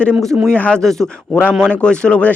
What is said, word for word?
রাত্রে মুখে মুই হাস ধরছু ওরা মনে করছিল